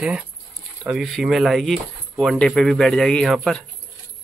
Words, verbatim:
सकते हैं। तो अभी फीमेल आएगी, वो अंडे पे भी बैठ जाएगी यहाँ पर।